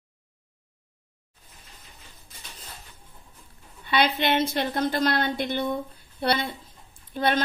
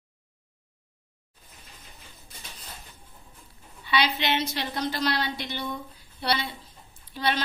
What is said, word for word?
Hi friends, welcome to మన వంటిల్లు. ఇవాళ ఇవాళ